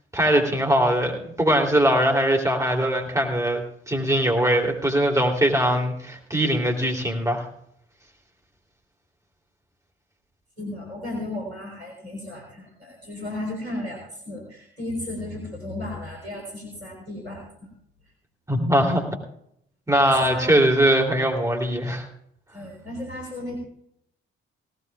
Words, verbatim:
拍的挺好的，不管是老人还是小孩都能看得津津有味的，不是那种非常低龄的剧情吧。是的，我感觉我妈还挺喜欢看的，据说她是看了两次，第一次就是普通版的，第二次是三 D 版的。但是那确她，实是很有魔力。对，但是她说那